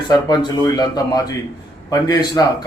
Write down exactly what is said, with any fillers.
సర్పంచ్లు వీళ్ళంతా మాజీ పనిచేసిన